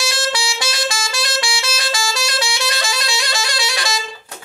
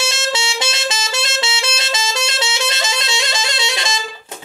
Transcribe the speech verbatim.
(no speech)